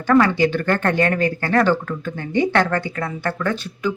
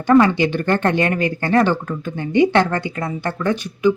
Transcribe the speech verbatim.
మనకి ఎదురుగా కళ్యాణ వేదిక అని అదొకటి ఉంటుందండి. తర్వాత ఇక్కడ అంతా కూడా చుట్టూ